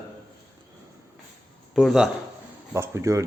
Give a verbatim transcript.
Burada. Bak bu gördüğünüz.